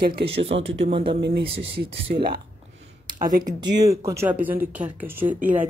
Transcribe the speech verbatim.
quelque chose, on te demande d'amener ceci, cela. Avec Dieu, quand tu as besoin de quelque chose, il a